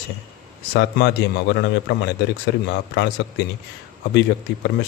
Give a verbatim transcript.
છે। સાતમા અધ્યાયમાં વર્ણવ્યા પ્રમાણે દરેક શરીરમાં પ્રાણશક્તિની અભિવ્યક્તિ પરમેશ્વર